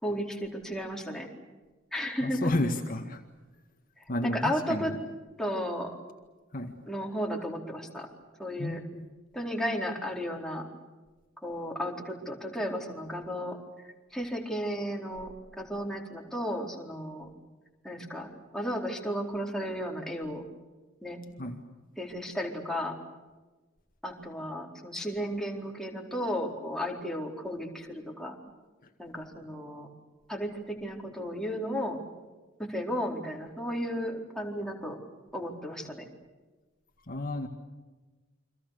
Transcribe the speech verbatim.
攻撃性と違いましたね。あ、そうですか。まあ、なんかアウトプットの方だと思ってました。はい、そういう人に害のあるようなこうアウトプット、例えばその画像生成系の画像のやつだと、その何ですか、わざわざ人が殺されるような絵をね、はい、生成したりとか、あとはその自然言語系だとこう相手を攻撃するとか、なんかその差別的なことを言うのを防ごうみたいな、そういう感じだと思ってましたね。ああ。